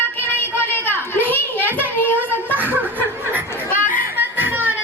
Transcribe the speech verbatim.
नहीं खोलेगा। नहीं, ऐसा नहीं हो सकता।